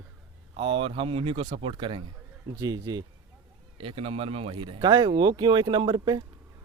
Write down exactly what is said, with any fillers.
और हम उन्हीं को सपोर्ट करेंगे। जी जी, एक नंबर में वही रहे। क्या है वो, क्यों एक नंबर पे?